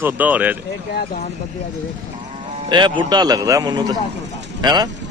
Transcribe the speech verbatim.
ਸੌਦਾ ਹੋ ਰਿਹਾ ਇਹ ਬੁੱਢਾ ਲੱਗਦਾ ਮੈਨੂੰ ਤਾਂ ਹੈ ਨਾ।